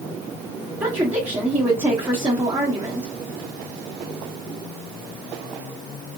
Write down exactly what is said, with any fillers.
Contradiction he would take for simple argument.